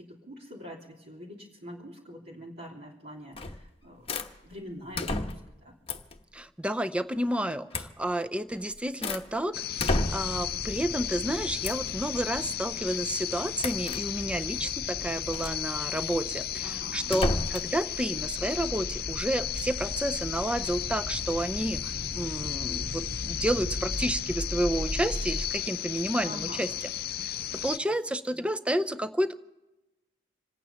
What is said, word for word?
какие-то курсы брать, ведь увеличится нагрузка вот элементарная в плане, э, временная нагрузка, да. Да, я понимаю, а, это действительно так. А, при этом, ты знаешь, я вот много раз сталкивалась с ситуациями, и у меня лично такая была на работе, Ага, что когда ты на своей работе уже все процессы наладил так, что они м, вот, делаются практически без твоего участия или с каким-то минимальным ага, участием, то получается, что у тебя остается какой-то